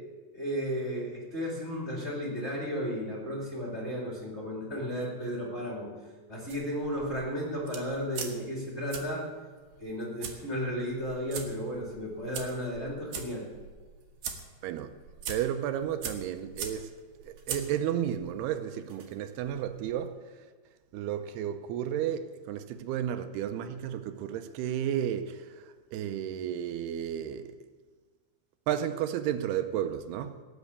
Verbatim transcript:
Eh, estoy haciendo un taller literario y la próxima tarea nos encomendaron leer Pedro Páramo. Así que tengo unos fragmentos para ver de, de qué se trata. Eh, no, no lo leí todavía, pero bueno, si me podés dar un adelanto, genial. Bueno, Pedro Páramo también es, es, es lo mismo, ¿no? Es decir, como que en esta narrativa, lo que ocurre con este tipo de narrativas mágicas, lo que ocurre es que eh, pasan cosas dentro de pueblos, ¿no?